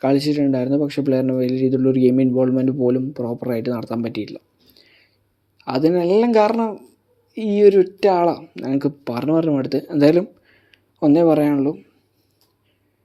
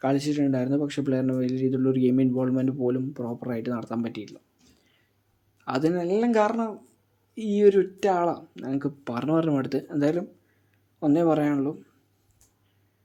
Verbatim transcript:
കളിച്ചിട്ടുണ്ടായിരുന്നു. പക്ഷേ പ്ലെയറിന് വലിയ രീതിയിലുള്ളൊരു ഗെയിം ഇൻവോൾവ്മെൻറ്റ് പോലും പ്രോപ്പറായിട്ട് നടത്താൻ പറ്റിയിട്ടില്ല. അതിനെല്ലാം കാരണം ഈ ഒരു ഒറ്റ ആളാണ്. എനിക്ക് പറഞ്ഞു പറഞ്ഞു അടുത്ത് എന്തായാലും ഒന്നേ പറയാനുള്ളൂ,